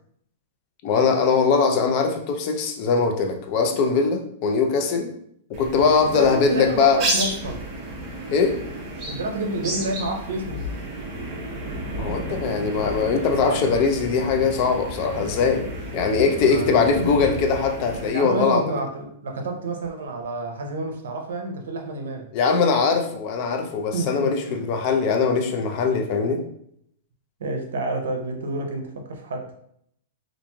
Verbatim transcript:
وانا انا والله العظيم انا عارف التوب ستة زي ما قلت لك، واستون فيلا ونيوكاسل، وكنت بقى افضل اهبد لك بقى. ايه؟ مش هتعرف تجيب الجيم زي معاه فلوس. هو انت يعني ما, ما انت ما تعرفش باريس، دي حاجه صعبه بصراحه. ازاي يعني؟ اكتب اكتب عليه في جوجل كده حتى هتلاقيه يعني والله مثلا انت العظيم. لو كتبت مثلا على حازم امام مش هتعرفه، يعني انت بتقول لي احمد امام. يا عم انا عارفه انا عارفه، بس انا ماليش في المحلي، انا ماليش في المحلي فاهمني. ايش تعالى، طيب انت دورك، انت فكر في حد.